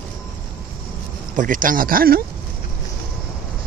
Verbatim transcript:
Porque están acá, ¿no?